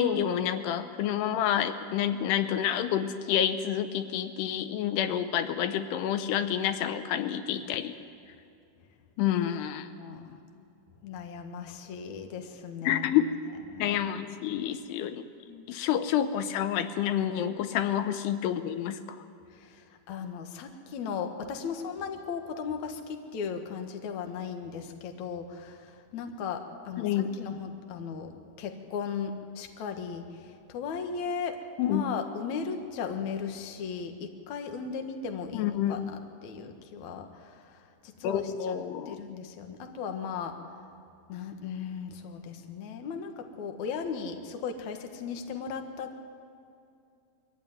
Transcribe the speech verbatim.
でもなんか、このまま、ななんとなく付き合い続けていていいんだろうかとか、ちょっと申し訳なさも感じていたり。うーん。悩ましいですね。悩ましいですよね。しょしょうこさんはちなみにお子さんは欲しいと思いますか？あのさっきの私もそんなにこう子供が好きっていう感じではないんですけど、なんかあのはい。さっきのほんあの結婚しかりとはいえうん。まあ産めるっちゃ産めるし一回産んでみてもいいのかうんうん。なっていう気は実おはしちゃってるんですよね。あとはまあなうんそうですね、まあなんかこう親にすごい大切にしてもらった